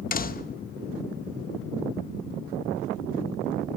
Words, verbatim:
(no speech)